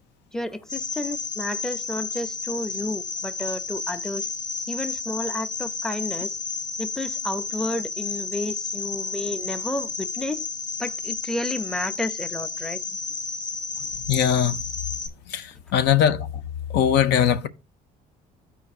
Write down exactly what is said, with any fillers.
Your existence matters not just to you but uh, to others. Even small act of kindness ripples outward in ways you may never witness, but it really matters a lot, right? Yeah, another overdeveloped